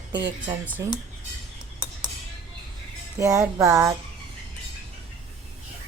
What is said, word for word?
એક ચમચી. ત્યારબાદ